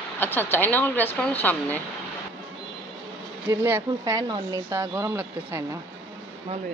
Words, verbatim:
আচ্ছা, চাইনা হল রেস্টুরেন্টের সামনে। যেগুলো এখন ফ্যান অন নেই, তা গরম লাগতে চায় না। ভালো।